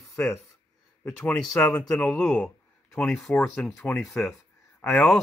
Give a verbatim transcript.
fifth, the twenty-seventh in Elul, twenty-fourth and twenty-fifth. I also